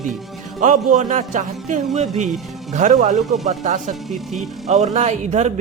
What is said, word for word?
दी। अब वो ना चाहते हुए भी घर वालों को बता सकती थी और ना इधर